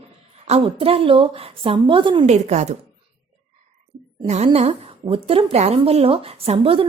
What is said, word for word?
ఆ ఉత్తరాల్లో సంబోధన ఉండేది కాదు. నాన్న ఉత్తరం ప్రారంభంలో సంబోధన